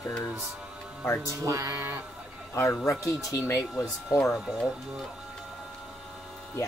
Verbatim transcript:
Our team, our rookie teammate was horrible. Yeah.